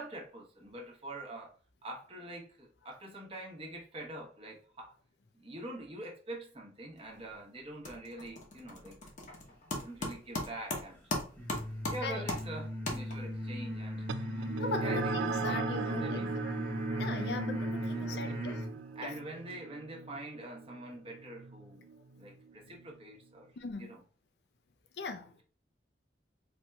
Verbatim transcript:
accept that person, but for uh, after like after some time they get fed up. Like ha- you don't you expect something, and uh, they don't uh, really you know like don't really give back. And yeah, well, And it's a mutual exchange, and no, but yeah, the I think thing is that you this is the know, reason. yeah, yeah, but then the thing is that if if if And when they when they find uh, someone better who like reciprocates, or you Mhm. know Yeah,